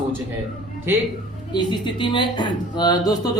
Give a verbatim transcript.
ठीक, इस स्थिति में दोस्तों